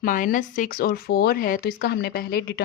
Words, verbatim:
minus six और four है, तो इसका हमने पहले